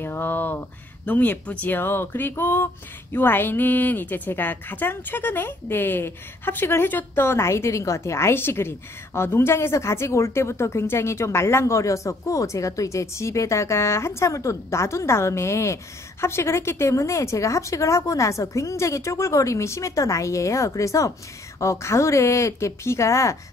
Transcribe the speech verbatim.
너무 예쁘지요. 그리고 이 아이는 이제 제가 가장 최근에 네 합식을 해줬던 아이들인 것 같아요. 아이시 그린. 어, 농장에서 가지고 올 때부터 굉장히 좀 말랑거렸었고, 제가 또 이제 집에다가 한참을 또 놔둔 다음에 합식을 했기 때문에 제가 합식을 하고 나서 굉장히 쪼글거림이 심했던 아이예요. 그래서 어, 가을에 이렇게 비가